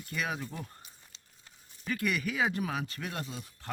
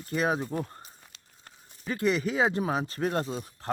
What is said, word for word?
이렇게 해가지고 이렇게 해야지만 집에 가서 밥